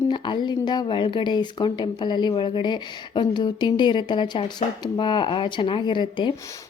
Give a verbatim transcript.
ಅಲ್ಲಿಂದ ಒಳಗಡೆ ಇಸ್ಕಾನ್ ಟೆಂಪಲಲ್ಲಿ ಒಳಗಡೆ ಒಂದು ತಿಂಡಿ ಇರುತ್ತಲ್ಲ ಚಾಟ್ಸು ತುಂಬ ಚೆನ್ನಾಗಿರುತ್ತೆ.